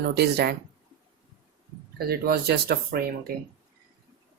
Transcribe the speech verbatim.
noticed that because it was just a frame. Okay,